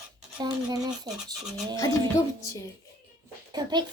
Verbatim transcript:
Ben de ne seçeyim? Hadi video bitecek. Köpek